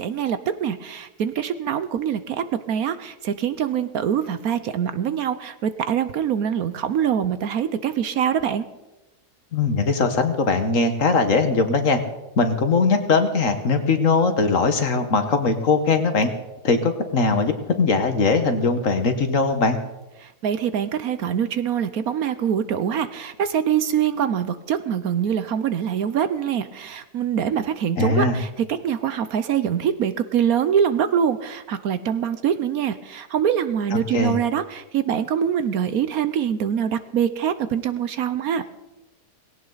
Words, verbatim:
Chảy ngay lập tức nè. Chính cái sức nóng cũng như là cái áp lực này á sẽ khiến cho nguyên tử và va chạm mạnh với nhau rồi tạo ra một cái luồng năng lượng khổng lồ mà ta thấy từ các vì sao đó bạn. Ừm, những cái so sánh của bạn nghe khá là dễ hình dung đó nha. Mình cũng muốn nhắc đến cái hạt neutrino á, tự lõi sao mà không bị khô khan đó bạn. Thì có cách nào mà giúp thính giả dễ hình dung về neutrino không bạn? Vậy thì bạn có thể gọi neutrino là cái bóng ma của vũ trụ ha. Nó sẽ đi xuyên qua mọi vật chất mà gần như là không có để lại dấu vết nữa nè. Để mà phát hiện chúng á, À, thì các nhà khoa học phải xây dựng thiết bị cực kỳ lớn dưới lòng đất luôn, hoặc là trong băng tuyết nữa nha. Không biết là ngoài neutrino ra ok. đó, thì bạn có muốn mình gợi ý thêm cái hiện tượng nào đặc biệt khác ở bên trong ngôi sao không ha?